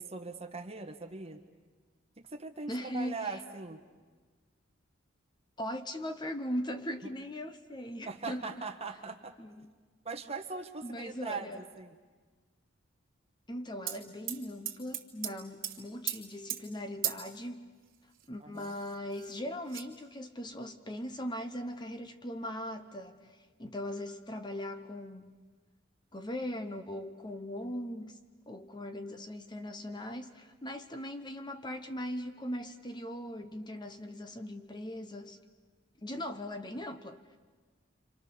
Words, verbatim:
sobre a sua carreira, sabia? O que que você pretende trabalhar assim? Ótima pergunta, porque nem eu sei. Mas quais são as Mas possibilidades, olha, assim? então ela é bem ampla na multidisciplinaridade, Aham. mas geralmente o que as pessoas pensam mais é na carreira diplomata. Então, às vezes, trabalhar com governo, ou com O N Gs, ou com organizações internacionais, mas também vem uma parte mais de comércio exterior, de internacionalização de empresas. De novo, ela é bem ampla.